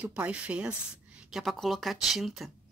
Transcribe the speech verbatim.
que o pai fez, que é para colocar tinta.